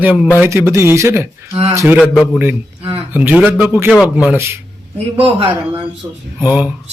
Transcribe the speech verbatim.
માહિતી બધી છે ને જીવરાજ બાપુ ની. જીવરાજ બાપુ કેવા માણસ? બહુ સારા માણસો છે.